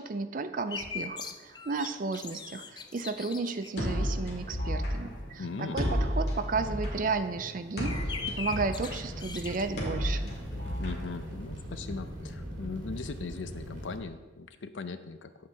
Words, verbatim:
не только об успехах, но и о сложностях и сотрудничают с независимыми экспертами. Mm-hmm. Такой подход показывает реальные шаги и помогает обществу доверять больше. Mm-hmm. Спасибо. Действительно известные компании, теперь понятнее, как